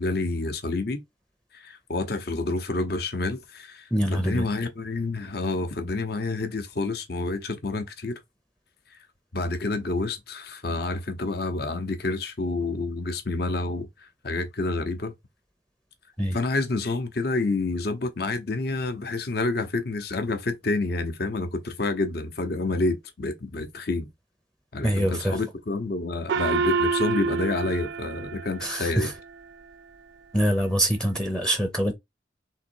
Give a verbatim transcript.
جالي صليبي وقطع في الغضروف في الركبة الشمال. يا نهار فالدنيا ابيض. معايا بقى ايه اه فالدنيا معايا هديت خالص وما بقتش اتمرن كتير. بعد كده اتجوزت، فعارف انت بقى بقى عندي كرش وجسمي ملا وحاجات كده غريبة. ايه. فانا عايز نظام كده يظبط معايا الدنيا بحيث ان ارجع فيتنس، ارجع فيت تاني يعني فاهم. انا كنت رفيع جدا فجأة مليت بقيت بقيت تخين. عارف ايوه انت اصحابي فاهم. التخان بقى بقى البيت لبسهم بيبقى ضيق عليا، فده كانت تخيل يعني. لا لا بسيطة ما تقلقش. طب